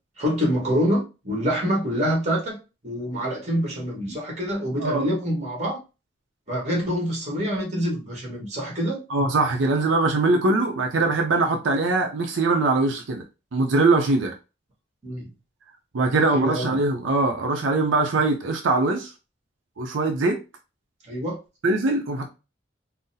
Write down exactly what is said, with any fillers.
تحط المكرونه واللحمه كلها بتاعتك ومعلقتين بشاميل، صح كده؟ اه وبتقلبهم مع بعض، بعد كده تحطهم في الصينيه، بعدين تنزل بالبشاميل، صح كده؟ اه صح كده، انزل بقى بشاميل كله. بعد كده بحب انا احط عليها ميكس جبن من على الوش كده، موتزاريلا وشيدر. مم. وبعد كده اقوم حلو رش قوي. عليهم اه ارش عليهم بقى شويه قشطه على الوش، وشويه زيت، ايوه. فلفل، ومحط